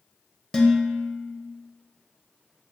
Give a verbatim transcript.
(no speech)